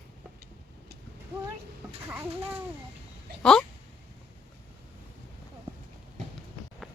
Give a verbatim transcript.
어?